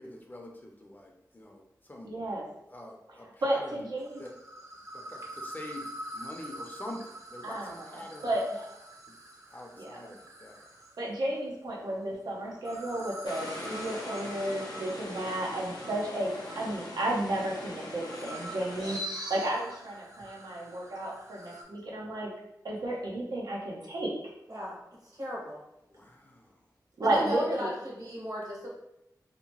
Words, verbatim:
It's relative to like, you know, some, yes. uh, but to Jamie, that, that, to save money or something. There's like um, some but, outside yeah. of that. But Jamie's point was this summer schedule with the studio players, this and that, and such a, I mean, I've never seen it this thing, Jamie. Like, I was trying to plan my workout for next week, and I'm like, is there anything I can take? Yeah, it's terrible. Wow. Like, I know that I should be more disciplined.